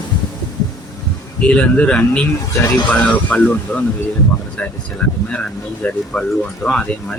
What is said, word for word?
இதில் வந்து ரன்னிங் சரி ப பல்லு வந்துடும். அந்த வீடியோவில் பார்க்குற சாரீஸ் எல்லாத்தையுமே ரன்னிங் சரி பல்லு வந்துடும். அதே மாதிரி